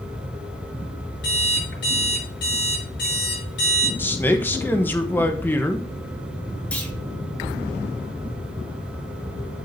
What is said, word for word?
Snakeskins, replied Peter.